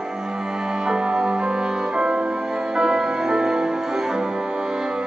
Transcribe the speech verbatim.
(no speech)